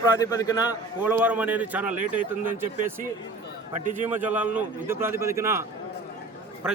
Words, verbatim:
ప్రాతిపదికన పోలవరం అనేది చాలా లేట్ అవుతుందని చెప్పేసి పట్టిసీమ జలాలను యుద్ధ ప్రాతిపదికన